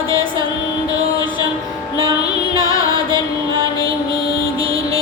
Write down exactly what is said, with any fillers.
சந்தோஷம் நம் நாதன் மனை மீதிலே